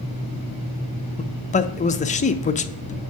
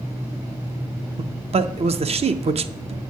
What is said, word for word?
But it was the sheep, which